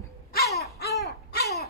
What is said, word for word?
(no speech)